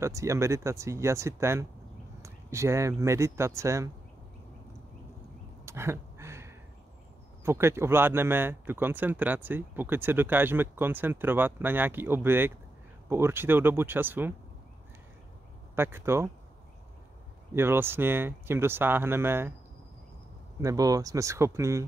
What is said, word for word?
prací a meditací je asi ten, že meditace, pokud ovládneme tu koncentraci, pokud se dokážeme koncentrovat na nějaký objekt po určitou dobu času, tak to je vlastně, tím dosáhneme, nebo jsme schopní